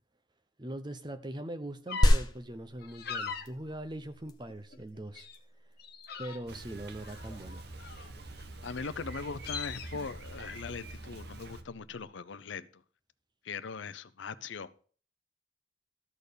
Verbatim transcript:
Los de estrategia me gustan, pero pues yo no soy muy bueno. Yo jugaba el Age of Empires, el dos, pero si no, no era tan bueno. A mí lo que no me gusta es por eh, la lentitud, no me gustan mucho los juegos lentos. Quiero eso, más acción.